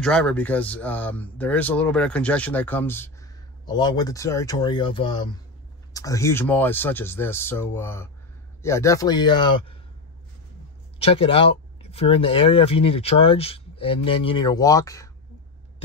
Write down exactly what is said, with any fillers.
driver because um, there is a little bit of congestion that comes along with the territory of um, a huge mall as such as this. So uh, yeah, definitely uh, check it out if you're in the area, if you need to charge and then you need to walk.